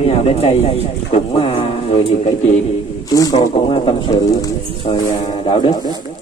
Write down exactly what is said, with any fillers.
nào đến đây cũng người thì kể chuyện, chúng tôi cũng tâm sự rồi đạo đức